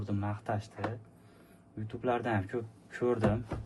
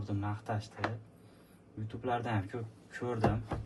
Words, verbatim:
maqtashdi. YouTube'lardan ham ko'p ko'rdim.